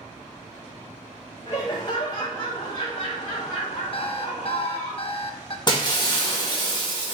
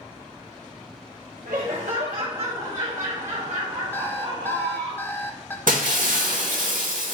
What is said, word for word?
(no speech)